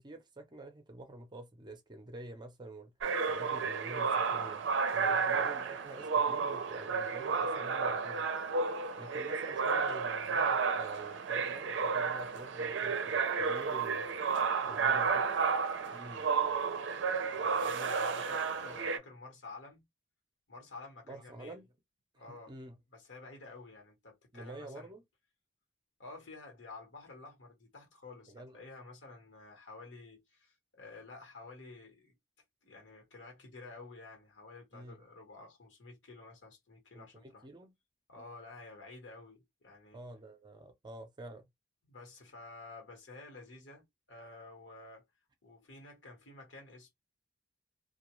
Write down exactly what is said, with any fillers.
كتير في سكن ناحية البحر المتوسط زي اسكندرية مثلا والحاجات القليلة السكنية، فالموضوع ده بيشوف ناقص كتير يعني بيحاول مثلا إن هو يعمله، لكن مثلا اشتغل الزرع محتاج إنها تروح كبير فاكر مرسى علم. مرسى علم مكان مرسى جميل. علم. اه امم بس هي بعيدة قوي، يعني انت بتتكلم مية مثلا برضه. اه فيها دي على البحر الأحمر، دي تحت خالص، بجد. هتلاقيها مثلا حوالي آه لا حوالي يعني كيلوات كتيرة قوي، يعني حوالي بتاع امم ربع خمسمية كيلو مثلا ستمية كيلو عشان خمسمية تروح. كيلو. اه لا هي بعيدة قوي يعني، اه ده ده- اه فعلا. بس ف بس هي لذيذة. آه و... وفي هناك كان في مكان اسمه